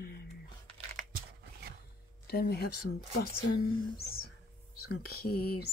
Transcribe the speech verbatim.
Then we have some buttons, some keys.